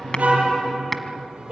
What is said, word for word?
(no speech)